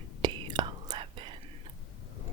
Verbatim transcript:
D eleven